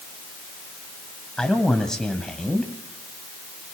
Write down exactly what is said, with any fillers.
I don't want to see him hanged.